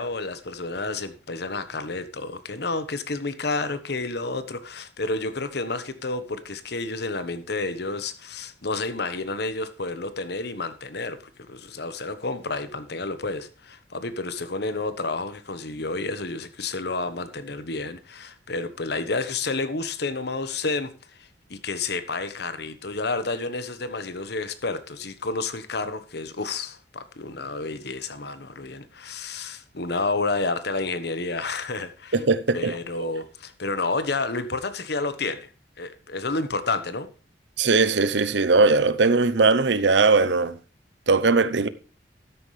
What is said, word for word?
o las personas empiezan a sacarle de todo, que no, que es que es muy caro, que lo otro, pero yo creo que es más que todo porque es que ellos en la mente de ellos no se imaginan ellos poderlo tener y mantener, porque pues, o sea, usted lo compra y manténgalo pues, papi, pero usted con el nuevo trabajo que consiguió y eso, yo sé que usted lo va a mantener bien, pero pues la idea es que a usted le guste nomás a usted y que sepa el carrito. Yo la verdad, yo en esos temas sí no soy experto, sí conozco el carro que es, uff, papi, una belleza, mano, a lo bien una obra de arte de la ingeniería. Pero, pero no, ya, lo importante es que ya lo tiene. Eh, eso es lo importante, ¿no? Sí, sí, sí, sí, no, ya lo tengo en mis manos y ya, bueno, toca invertir.